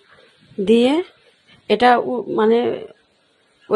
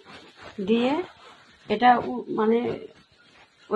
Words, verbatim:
দিয়ে এটা মানে